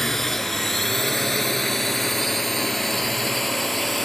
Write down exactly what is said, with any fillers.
(no speech)